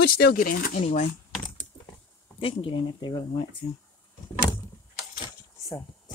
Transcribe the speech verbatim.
which they'll get in anyway. They can get in if they really want to. So